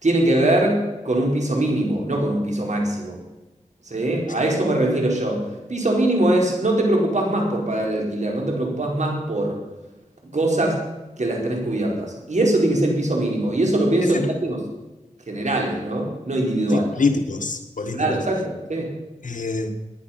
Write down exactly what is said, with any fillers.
tiene que ver con un piso mínimo, no con un piso máximo. ¿Sí? A esto me refiero yo. Piso mínimo es, no te preocupás más por pagar el alquiler, no te preocupás más por cosas que las tenés cubiertas. Y eso tiene que ser piso mínimo. Y eso lo pienso en términos generales, ¿no? No individuales. Sí, políticos. políticos. Claro, exacto. Sí. Eh,